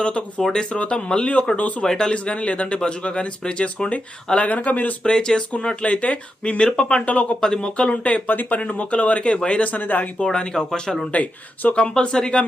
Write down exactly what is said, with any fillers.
తర్వాత ఒక four days తర్వాత మళ్ళీ ఒక డోసు వైటాలిస్ కానీ లేదంటే బజుకా కానీ స్ప్రే చేసుకోండి. అలా గనక మీరు స్ప్రే చేసుకున్నట్లయితే మీ మిరప పంటలో ఒక పది మొక్కలు ఉంటే పది పన్నెండు మొక్కల వరకే వైరస్ అనేది ఆగిపోవడానికి అవకాశాలు ఉంటాయి. సో కంపల్సరీగా